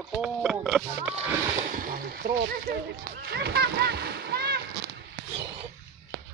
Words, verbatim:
Oh, trot.